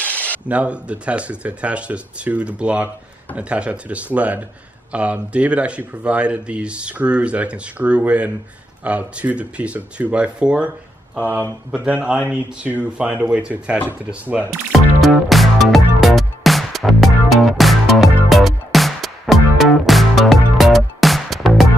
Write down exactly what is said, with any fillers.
Now the task is to attach this to the block and attach that to the sled. Um, David actually provided these screws that I can screw in uh, to the piece of two by four, um, but then I need to find a way to attach it to the sled.